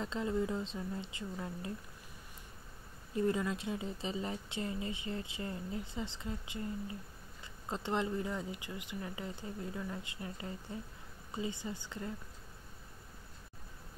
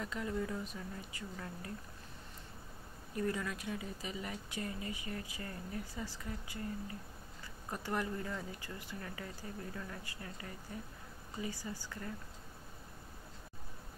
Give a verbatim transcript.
రకాల వీడియోస్ ఉన్నాయి చూడండి. ఈ వీడియో నచ్చినట్టయితే లైక్ చేయండి, షేర్ చేయండి, సబ్స్క్రైబ్ చేయండి. కొత్త వాళ్ళు వీడియో అది చూస్తున్నట్టయితే వీడియో నచ్చినట్టయితే ప్లీజ్ సబ్స్క్రైబ్.